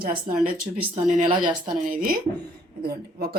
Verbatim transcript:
చేస్తాను అంటే చూపిస్తాను నేను ఎలా చేస్తాను అనేది. ఇదిగోండి, ఒక